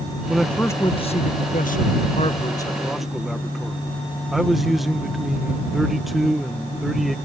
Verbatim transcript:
When I first went to see the professor at Harvard Psychological Laboratory, I was using between thirty-two and thirty-eight